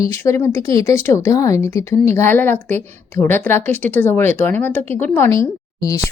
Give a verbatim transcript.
ईश्वरी म्हणते की इथेच ठेवते हा, आणि तिथून निघायला लागते. तेवढ्यात राकेश तिच्या जवळ येतो आणि म्हणतो की गुड मॉर्निंग. ईश्वरी